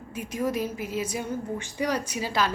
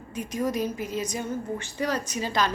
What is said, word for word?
দ্বিতীয় দিন পিরিয়ডে আমি বসতে পারছি না, টানা